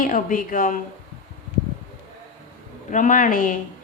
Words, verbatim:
અભિગમ પ્રમાણે